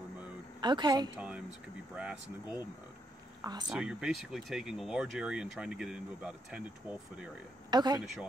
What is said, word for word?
mode. Okay. Sometimes it could be brass in the gold mode. Awesome. So you're basically taking a large area and trying to get it into about a ten to twelve foot area. Okay. To finish off